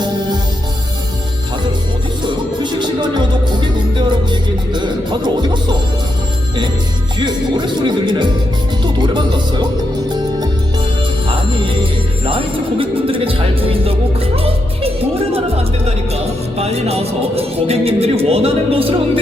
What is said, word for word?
다들 어디 있어요? 휴식 시간이어도 고객 응대하라고 얘기했는데 다들 어디 갔어? 에? 뒤에 노래소리 들리네? 또 노래방 갔어요? 아니, 라이트 고객분들에게 잘 보인다고 그렇게 노래만 하면 안 된다니까. 빨리 나와서 고객님들이 원하는 것으로 응대